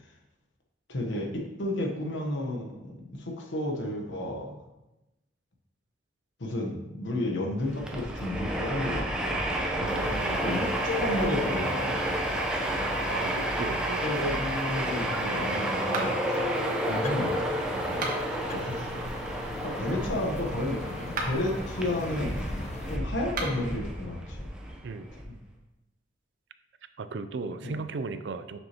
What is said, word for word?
되게 이쁘게 꾸며놓은 숙소들과 무슨 물 위에 연등 깎고 있는 베네치아랑 또 다른 베네치아는 좀 하얀 건물들이 있구나. 음. 아 그리고 또 생각해보니까 좀